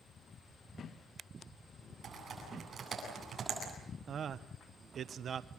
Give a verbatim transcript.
Ah, it's not